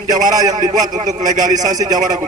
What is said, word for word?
Jawara yang dibuat untuk legalisasi jawara